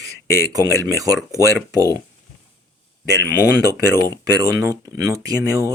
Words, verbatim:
eh, con el mejor cuerpo del mundo, pero, pero no, no tiene